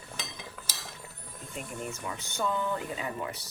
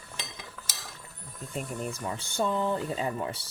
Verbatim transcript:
If you think it needs more salt, you can add more